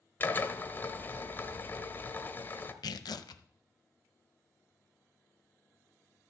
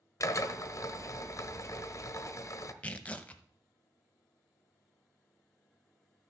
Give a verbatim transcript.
(no speech)